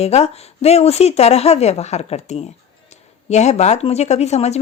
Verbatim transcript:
वे उसी तरह व्यवहार करती हैं। यह बात मुझे कभी समझ में